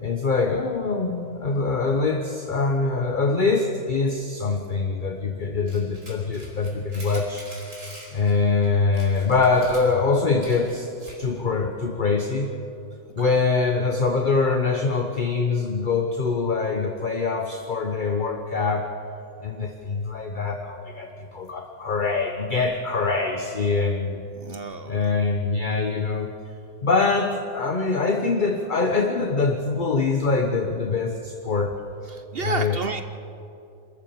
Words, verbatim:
It's like, oh, at, at least, um, uh, at least is something that you can that, that, that, you, that you can watch. Uh, but uh, also it gets too cra- too crazy when El Salvador national teams go to like the playoffs for the World Cup and the things like that. Oh my god, people got cra- get crazy and Oh, and yeah, you know. But I mean, I think that I, I think that, that football is like the, the best sport. yeah. Uh, To me,